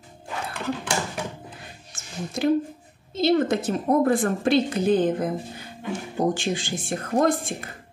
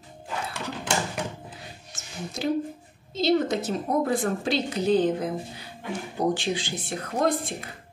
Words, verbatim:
Смотрим. И вот таким образом приклеиваем получившийся хвостик